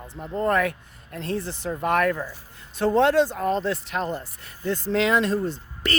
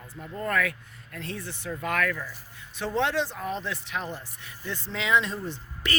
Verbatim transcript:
my boy, and he's a survivor. So what does all this tell us? This man who was beaten